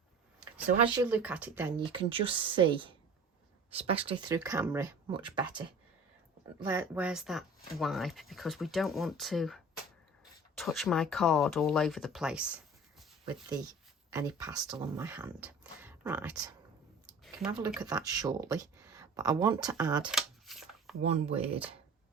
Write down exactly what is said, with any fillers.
So as you look at it then, you can just see, especially through camera, much better. Where, where's that wipe? Because we don't want to touch my card all over the place with the any pastel on my hand. Right, you can have a look at that shortly, but I want to add one word